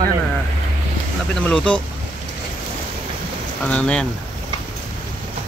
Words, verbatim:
Ano na? Lapit na maluto. Ano na yan?